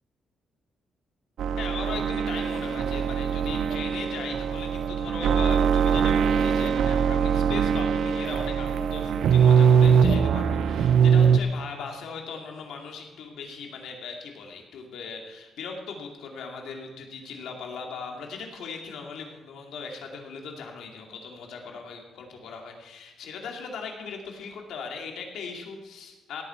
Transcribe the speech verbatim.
হ্যাঁ, আমারও একদমই তাই মনে হয় যে মানে যদি ট্রেনে যাই তাহলে কিন্তু ধরো আ তুমি যেটা বললে যে মানে আমরা অনেক স্পেস পাবো, নিজেরা অনেক আনন্দ, ফুর্তি, মজা করে হেঁটে যেতে পারবো। যেটা হচ্ছে ভা বাসে হয়তো অন্যান্য মানুষ একটু বেশি মানে ব্যা কি বলে একটু ব্যা বিরক্ত বোধ করবে আমাদের যদি চিল্লাপাল্লা বা আমরা যেটা করি আরকি নরমালি বন্ধু-বান্ধব একসাথে হলে তো জানোই যে কত মজা করা হয়, গল্প করা হয়। সেটাতে আসলে তারা একটু বিরক্ত ফিল করতে পারে। এটা একটা ইস্যু। আ